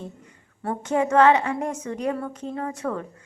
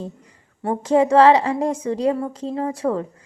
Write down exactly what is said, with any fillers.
મુખ્ય દ્વાર અને સૂર્યમુખીનો છોડ